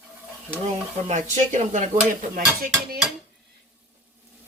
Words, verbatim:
room for my chicken. I'm going to go ahead and put my chicken in.